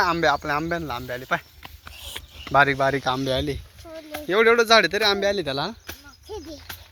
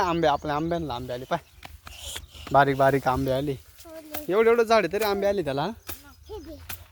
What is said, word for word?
आंबे आपल्या आंब्यांना आंबे आले पाय, बारीक बारीक आंबे आले. एवढे एवढं झाड तरी आंबे आले त्याला.